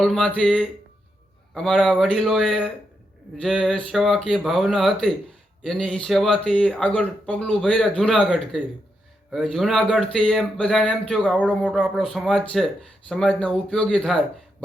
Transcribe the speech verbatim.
માંથી અમારા વડીલોએ જે સેવાકીય ભાવના હતી એની સેવાથી આગળ પગલું ભર્યા જુનાગઢ કર્યું. હવે જુનાગઢથી એમ બધાને એમ થયું કે આવડો મોટો આપણો સમાજ છે, સમાજને ઉપયોગી થાય.